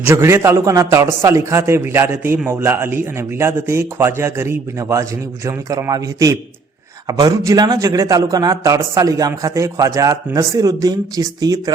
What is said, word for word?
ઝઘડિયા તાલુકાના તળસાલી ખાતે વિલાદતે મૌલા અલી અને વિલાદતે ખ્વાજા ગરીબ નવાઝની ઉજવણી કરવામાં આવી હતી। ભરૂચ જિલ્લાના ઝઘડિયા તાલુકાના તળસાલી ગામ ખાતે ખ્વાજા નસીરુદ્દીન ચિશ્તી